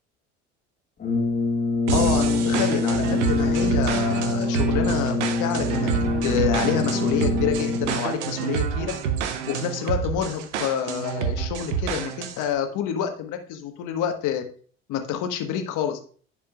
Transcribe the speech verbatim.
آه، أنا متخيّل على قد ما هي شُغلانة ممتعة، لكنّك عليها مسؤولية كبيرة جدًا وعليك مسؤولية كبيرة، وفي نفس الوقت مُرهِق آه، الشغل كده إنّك أنت طول الوقت مركّز وطول الوقت ما بتاخدش break خالص.